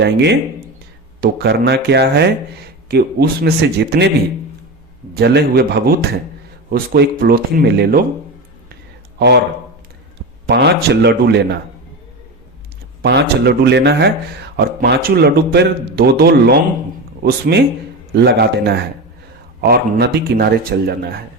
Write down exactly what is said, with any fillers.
जाएंगे तो करना क्या है कि उसमें से जितने भी जले हुए भभूत हैं उसको एक पॉलीथिन में ले लो और पांच लड्डू लेना, पांच लड्डू लेना है और पांचों लड्डू पर दो दो लौंग उसमें लगा देना है और नदी किनारे चल जाना है।